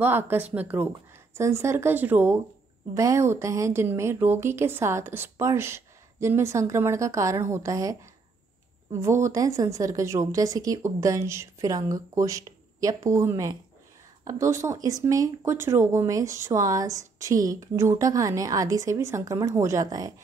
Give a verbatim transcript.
व आकस्मिक रोग। संसर्गज रोग वह होते हैं जिनमें रोगी के साथ स्पर्श जिनमें संक्रमण का कारण होता है वो होते हैं संसर्गज रोग, जैसे कि उपदंश, फिरंग, कुष्ठ या पूह में। अब दोस्तों इसमें कुछ रोगों में श्वास, छींक, जूठा खाने आदि से भी संक्रमण हो जाता है।